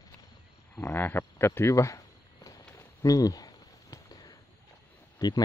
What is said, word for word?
มาครับก็ถือว่ามีติดไหม